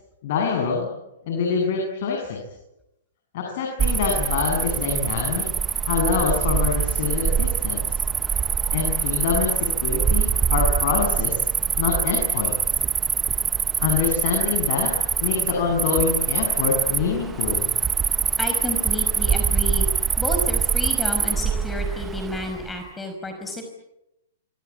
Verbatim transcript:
dialogue, and deliberate choices. Accepting that value is dynamic allows for more resilient systems, and freedom and security are promises, not endpoints. Understanding that makes the ongoing effort meaningful. I completely agree. Both their freedom and security demand active participation.